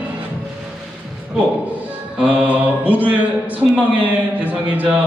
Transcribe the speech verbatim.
또 어, 모두의 선망의 대상이자